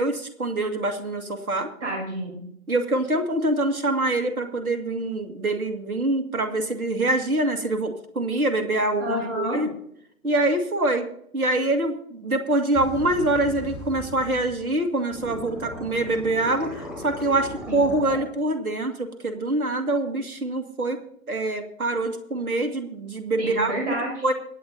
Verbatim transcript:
Eu se escondeu debaixo do meu sofá. Tadinho. E eu fiquei um tempo tentando chamar ele para poder vir, dele vir para ver se ele reagia, né? Se ele comia, bebia alguma uhum. coisa. E aí foi. E aí ele, depois de algumas horas, ele começou a reagir, começou a voltar a comer, beber água. Só que eu acho que corroeu ele por dentro, porque do nada o bichinho foi, é, parou de comer, de, de beber é água. Verdade. Foi